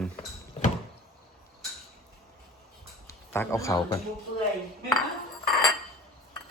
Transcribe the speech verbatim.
ตักเอาเขากัน